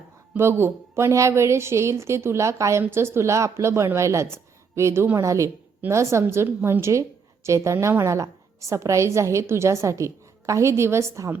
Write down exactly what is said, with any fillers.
बघू, पण ह्या वेळेस येईल ते तुला कायमचंच तुला आपलं बनवायलाच, वेदू म्हणाले. न समजून म्हणजे? चैतन्य म्हणाला. सरप्राईज आहे तुझ्यासाठी. काही दिवस थांब.